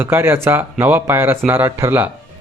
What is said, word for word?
सहकार्याचा नवा पाया रचणारा ठरला